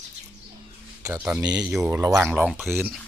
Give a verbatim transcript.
ก็ตอนนี้อยู่ระหว่างรองพื้น